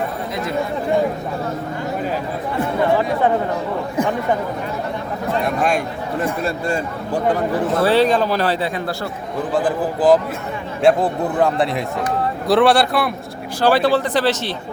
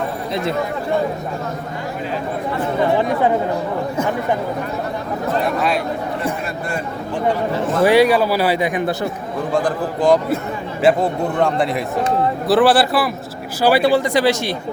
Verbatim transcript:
এই যে হয়ে গেল মনে হয়। দেখেন দর্শক, গরু বাজার খুব কম, ব্যাপক গরুর আমদানি হয়েছে। গরুর বাজার কম, সবাই তো বলতেছে বেশি।